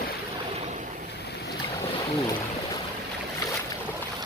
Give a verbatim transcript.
Ooh.